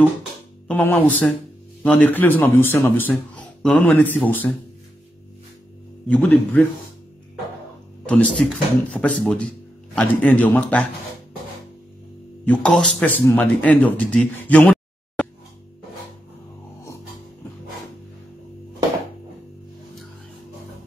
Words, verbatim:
no mama usen no dey claim na be usen na be usen no no anything for usen you go dey break on the stick for, for person body at the end your matter you cause person at the end of the day you want